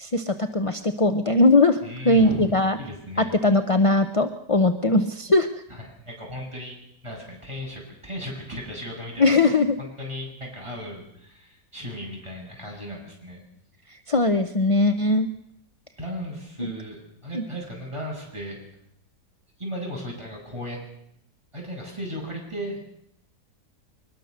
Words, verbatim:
切磋琢磨していこうみたいな雰囲気が合ってたのかなと思ってます。はい。なんか本当に、なんですかね、転職、転職って言ったら仕事みたいですけど、本当になんか合う趣味みたいな感じなんですね。そうですね。ダンス、あれ、何ですかね、ダンスで、今でもそういったなんか公演、あれってなんかステージを借りて